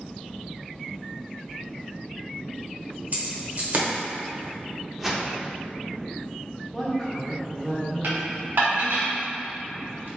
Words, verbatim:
One comment arrived.